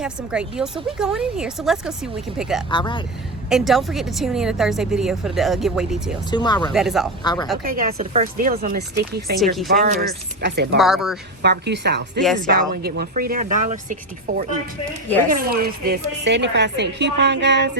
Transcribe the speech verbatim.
We have some great deals, so we going in here. So let's go see what we can pick up. All right. And don't forget to tune in to Thursday video for the uh, giveaway details. Tomorrow. That is all. All right. Okay, guys. So the first deal is on this Sticky Fingers. Sticky Barber, Fingers. I said barber. barber. Barbecue sauce. This yes, is buy one, get one free now. one dollar sixty-four each. Yes. We're going to use this seventy-five cent coupon, guys.